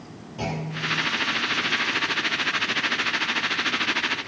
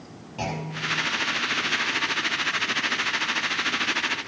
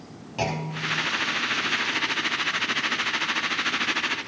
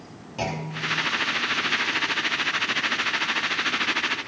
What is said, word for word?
(no speech)